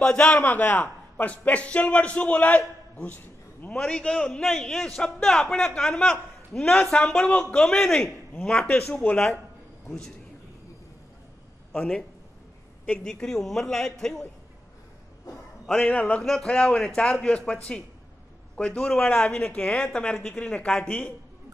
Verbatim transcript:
બજારમાં ગયા, પણ સ્પેશિયલ વર્ડ શું બોલાય? ગુજરી. મરી ગયો નહીં, એ શબ્દ આપણા કાનમાં ન સાંભળવો ગમે નહીં, માટે શું બોલાય? ગુજરી. અને એક દીકરી ઉંમર લાયક થઈ હોય અને એના લગ્ન થયા હોય ને ચાર દિવસ પછી કોઈ દૂરવાળા આવીને કે હે તમારી દીકરીને કાઢી